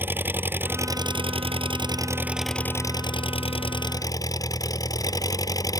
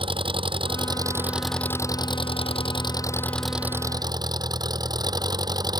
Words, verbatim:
(no speech)